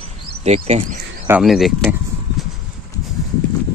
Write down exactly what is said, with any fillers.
देखते हैं सामने, देखते हैं।